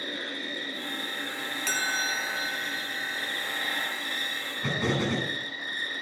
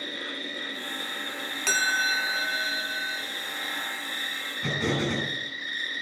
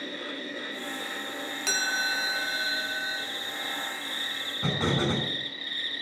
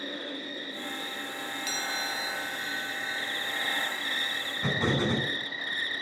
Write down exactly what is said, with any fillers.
(no speech)